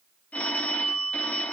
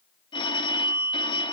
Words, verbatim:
(no speech)